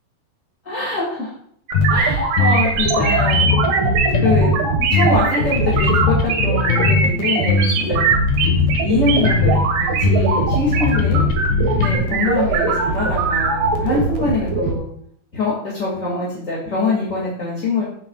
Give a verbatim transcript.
아 진짜 그 처음 왔을 때부터 계속 좋았던 노래인데 진짜 이 년이나 같이 싱싱하게 네, 건강하게 이렇게 자라다가 한순간에 또 병, 저 병원 진짜 병원 입원했던 친구를